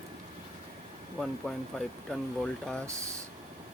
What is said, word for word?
one point five ton voltas